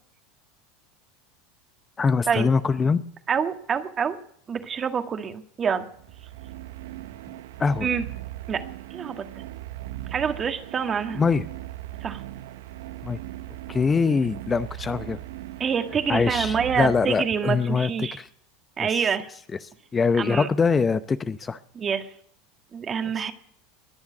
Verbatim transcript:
حاجة طيب، بستخدمها كل يوم. أو أو أو بتشربها كل يوم، يلا. قهوة. إمم، لأ، إيه العبط ده؟ حاجة ما تقدرش تستغنى عنها. مية. صح. مية. اوكي، لا ما كنتش عارف كده. هي بتجري فعلًا، عايش. المَيّة لا لا بتجري لا، وما المية بتجري. بتمشيش. يس أيوه. يس يس، يا يا عم راكدة يا بتجري، صح. يس، دي أهم ح يس.